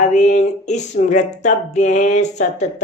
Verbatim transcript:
स्मृतव्य है सतत